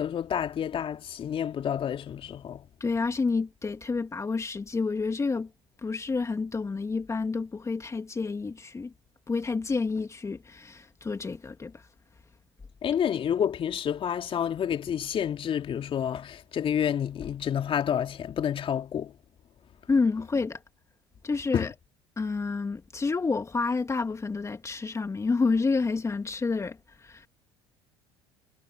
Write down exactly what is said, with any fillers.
有时候大跌大起，你也不知道到底什么时候。对，而且你得特别把握时机，我觉得这个不是很懂的，一般都不会太介意去，不会太建议去做这个，对吧？哎，那你如果平时花销，你会给自己限制，比如说这个月你只能花多少钱，不能超过？嗯，会的，就是嗯，其实我花的大部分都在吃上面，因为我是一个很喜欢吃的人。